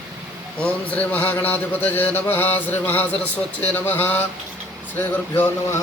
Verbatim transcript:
ఓం శ్రీ మహాగణాధిపతయే నమః. శ్రీ మహాసరస్వత్యై నమః. శ్రీ గురుభ్యో నమః.